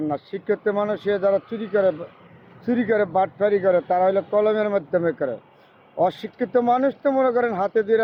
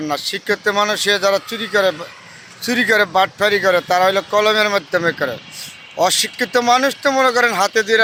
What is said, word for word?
না শিক্ষিত মানুষ যারা চুরি করে চুরি করে বাটফারি করে তারা হলো কলমের মাধ্যমে করে। অশিক্ষিত মানুষ তো মনে করেন হাতে দিয়ে